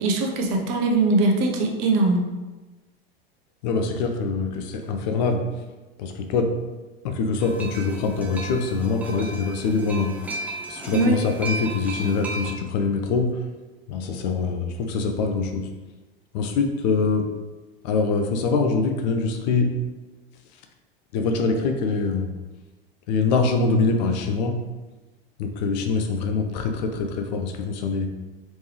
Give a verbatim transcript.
Et je trouve que ça t'enlève une liberté qui est énorme. Ouais, bah, c'est clair que, que c'est infernal. Parce que toi, en quelque sorte, quand tu veux prendre ta voiture, c'est vraiment pour aller te déplacer librement. Si tu vas commencer à Ouais. planifier tes itinéraires comme si tu prenais le métro, ben, ça sert, à- je trouve que ça sert pas à grand chose. Ensuite, euh, alors il faut savoir aujourd'hui que l'industrie des voitures électriques, elle est, euh, elle est largement dominée par les Chinois. Donc euh, les Chinois ils sont vraiment très très très très forts en ce qui concerne